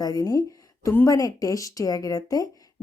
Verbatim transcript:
ಇದ್ದೀನಿ. ತುಂಬಾ ಟೇಸ್ಟಿಯಾಗಿರುತ್ತೆ.